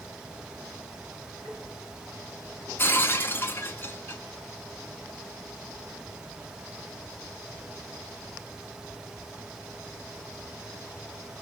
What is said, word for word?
(no speech)